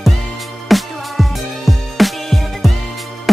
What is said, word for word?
(no speech)